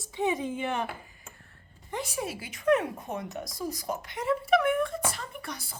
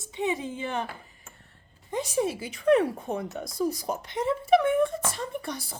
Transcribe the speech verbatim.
ფერია. ესე იგი, ჩვენ მქონდა სულ სხვა ფერები და მივიღეთ სამი გასხვა.